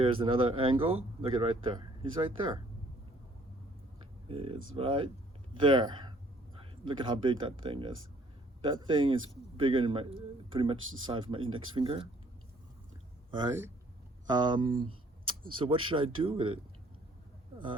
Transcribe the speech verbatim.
Here's another angle. Look at right there. He's right there. He's right there. Look at how big that thing is. That thing is bigger than my, pretty much the size of my index finger. All right. Um, so what should I do with it?